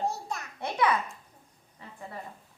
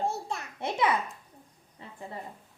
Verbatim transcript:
এইটা আচ্ছা দাঁড়াও